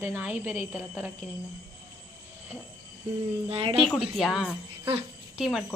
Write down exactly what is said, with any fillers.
ನಾಯಿ ಬೇರೆ ಈ ಥರ ತರಕ್ಕೆ ನೀನು ಟೀ ಕುಡಿತೀಯಾ? ಟೀ ಮಾಡ್ಕೊ.